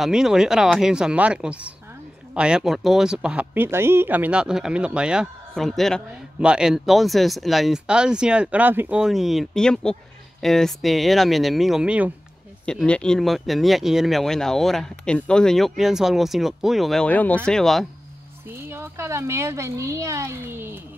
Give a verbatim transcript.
Camino bonito trabajé en San Marcos, allá por todo eso, Pajapita, ahí caminando, camino para allá, frontera. Va, entonces la distancia, el tráfico y el tiempo este, era mi enemigo mío. Tenía que, irme, tenía que irme a buena hora. Entonces yo pienso algo así lo tuyo, veo yo, no sé, va. Sí, yo cada mes venía y